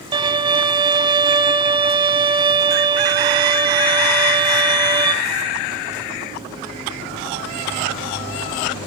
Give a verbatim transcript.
(no speech)